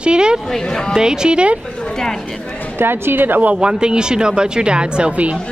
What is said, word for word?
Cheated? Wait, no. They cheated? Dad did. Dad cheated? Well, one thing you should know about your dad, Sophie.